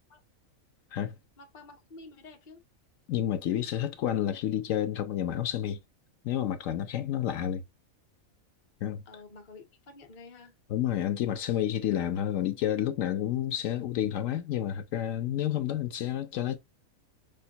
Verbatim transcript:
Hả? Mặc mặc mặc sơ mi mới đẹp chứ. Nhưng mà chị biết sở thích của anh là khi đi chơi anh không bao giờ mặc áo sơ mi, nếu mà mặc là nó khác, nó lạ liền. Thấy không? Ờ, mà có bị phát hiện ngay ha. Đúng rồi, anh chỉ mặc sơ mi khi đi làm thôi, còn đi chơi lúc nào cũng sẽ ưu tiên thoải mái, nhưng mà thật ra nếu hôm đó anh sẽ cho nó